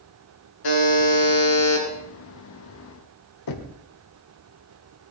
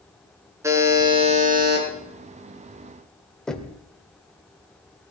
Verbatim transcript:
(no speech)